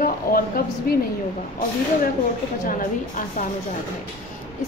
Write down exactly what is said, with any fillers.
और कब्ज़ भी नहीं होगा और वीवर व अखरोट को पचाना भी आसान हो जाता है।